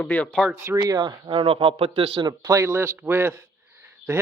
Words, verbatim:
It'll be a part three. Uh, I don't know if I'll put this in a playlist with